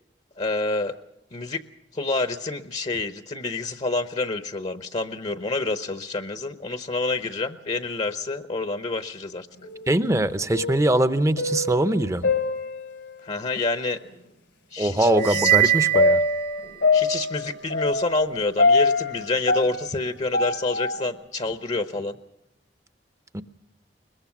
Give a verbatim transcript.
Ee, müzik kulağı, ritim şeyi, ritim bilgisi falan filan ölçüyorlarmış. Tam bilmiyorum. Ona biraz çalışacağım yazın. Onun sınavına gireceğim. Beğenirlerse oradan bir başlayacağız artık. Şey mi? Seçmeliği alabilmek için sınava mı giriyorsun? Haha, yani Oha, hiç o ga- hiç hiç garipmiş baya. hiç hiç müzik bilmiyorsan almıyor adam. Ya ritim bileceksin ya da orta seviye piyano dersi alacaksan çaldırıyor falan.